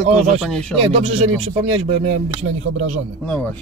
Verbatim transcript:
O, że to nie, dobrze, że mi przypomniałeś, bo ja miałem być na nich obrażony. No właśnie.